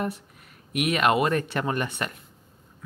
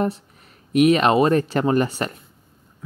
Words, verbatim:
y ahora echamos la sal.